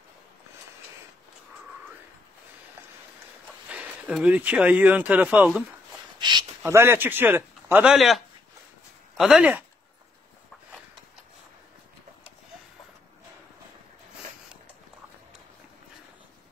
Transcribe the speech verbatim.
Öbür iki ayıyı ön tarafa aldım. Şşt! Adalya çık dışarı. Adalya! Adalya!